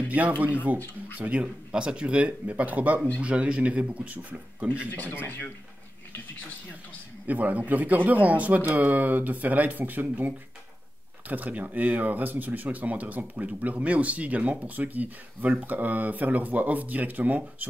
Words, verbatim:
bien à vos niveaux. Ça veut dire pas saturé, mais pas trop bas, où vous allez générer beaucoup de souffle. Comme ici, par exemple. Et voilà, donc le recorder en soi de, de Fairlight fonctionne donc très très bien. Et euh, reste une solution extrêmement intéressante pour les doubleurs, mais aussi également pour ceux qui veulent euh, faire leur voix off directement sur